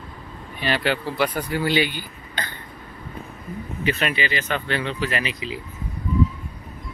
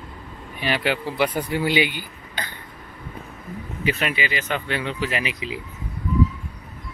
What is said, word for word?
यहाँ पे आपको बसेस भी मिलेगी डिफरेंट एरियाज ऑफ बेंगलोर को जाने के लिए।